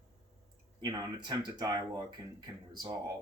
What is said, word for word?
you know, an attempt at dialogue can, can resolve.